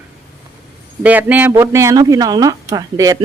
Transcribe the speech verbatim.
แดดแน่บดแน่เนาะพี่น้องเนาะแดด